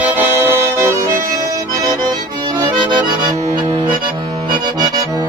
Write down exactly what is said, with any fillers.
(no speech)